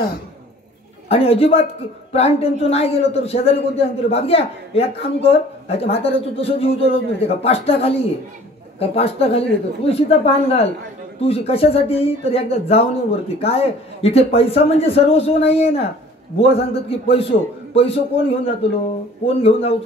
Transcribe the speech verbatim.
आणि अजिबात प्राण त्यांचं नाही गेलो तर शेजारी कोणते सांगतील बाप घ्या एक काम कर ह्याच्या म्हाताऱ्याचं तसं जीव चालत नाही का पास्ता खाली घे का पास्ता खाली घेतो तुळशीचं पान घाल तुळशी कशासाठी तर एकदा जाऊन वरती काय इथे पैसा म्हणजे सर्वस्व नाही आहे ना बुवा सांगतात की पैसो पैसो कोण घेऊन जातो कोण घेऊन जाऊ